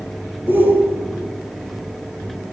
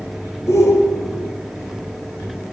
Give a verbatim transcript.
(no speech)